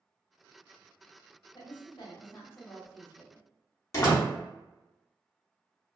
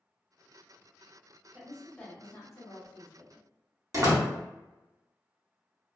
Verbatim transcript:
Let me see that. It's not so well twisted.